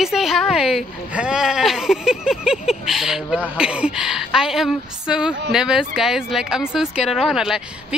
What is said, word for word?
Say hi. Hey. I am so nervous, guys. Like, I'm so scared. I don't wanna like.